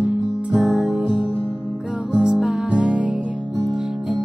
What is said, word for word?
(no speech)